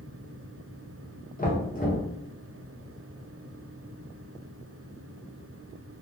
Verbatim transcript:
(no speech)